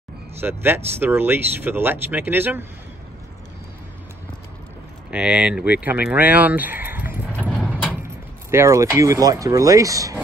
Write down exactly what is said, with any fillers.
So that's the release for the latch mechanism. And we're coming round. Daryl, if you would like to release.